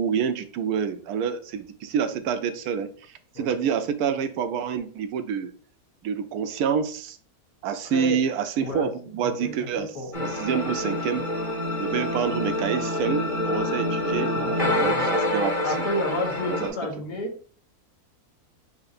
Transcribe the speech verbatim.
ou rien du tout. Alors, c'est difficile à cet âge d'être seul. Hein. C'est-à-dire, à cet âge-là, il faut avoir un niveau de, de, de conscience assez, ouais. assez fort ouais. pour pouvoir dire qu'en sixième ou cinquième, je vais prendre mes cahiers seul, commencer à étudier. Ça, c'est pas possible.